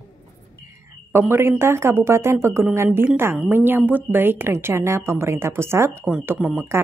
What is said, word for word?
Pemerintah Kabupaten Pegunungan Bintang menyambut baik rencana pemerintah pusat untuk memekar